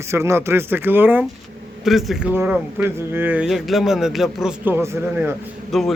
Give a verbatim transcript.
Сирна триста кілограм. триста кілограм, в принципі, як для мене, для простого селянина, доволі